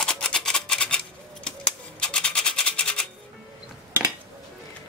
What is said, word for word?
(no speech)